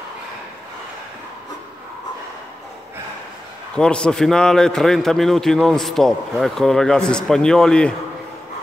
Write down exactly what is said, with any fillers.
Corso finale, trenta minuti non stop. Ecco ragazzi spagnoli